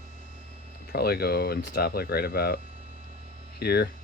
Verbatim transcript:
I'll probably go and stop like right about here.